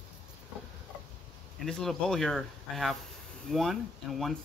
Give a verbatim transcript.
In this little bowl here, I have one and one